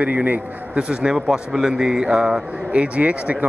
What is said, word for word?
Very unique. This was never possible in the uh, A G X technology.